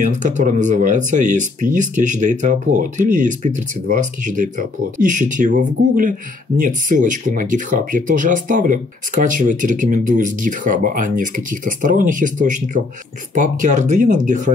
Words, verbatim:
который называется и эс пи Sketch Data Upload или и эс пи тридцать два Sketch Data Upload. Ищите его в Гугле. Нет, ссылочку на GitHub я тоже оставлю. Скачивайте рекомендую с GitHub, а не с каких-то сторонних источников. В папке Arduino, где